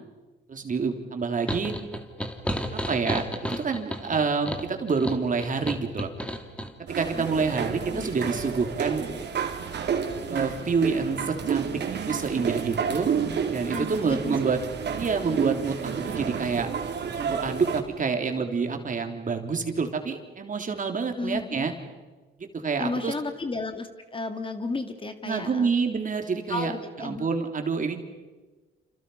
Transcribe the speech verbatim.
Terus ditambah lagi, apa ya, itu tuh kan, mmm, kita tuh baru memulai hari gitu loh. Ketika kita mulai hari, kita sudah disuguhkan, eee, view yang secantik itu, seindah itu, dan itu tuh me membuat iya, membuat mood aku tuh jadi kayak campur aduk, tapi kayak yang lebih, apa, yang bagus gitu loh, tapi emosional banget Mhm. ngelihatnya, gitu. Kayak aku terus Emosional tapi dalam aspek, eee, mengagumi gitu ya, kayak, eee, Mengagumi, bener. Jadi wow kayak, gitu ya ya. ampun, aduh ini